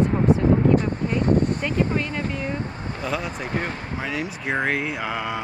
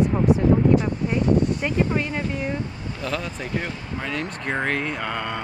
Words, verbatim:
hope so. Don't give up, okay? Thank you for the interview. Uh-huh, thank you. My name's Gary. Uh